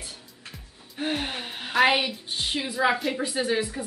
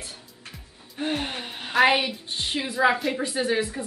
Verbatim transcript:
I choose rock, paper, scissors because